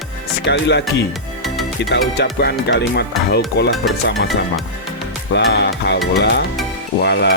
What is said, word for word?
Sekali lagi kita ucapkan kalimat hauqalah bersama-sama. La haula wala